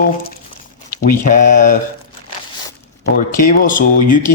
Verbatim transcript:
we have our cable, so you can